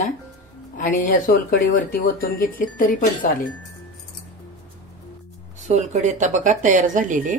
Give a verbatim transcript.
आणि ह्या सोलकडीवरती ओतून घेतली तरी पण चालेल. सोलकढी आता बघा तयार झालेली.